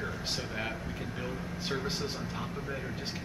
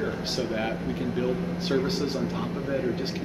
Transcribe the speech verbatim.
so that we can build services on top of it or just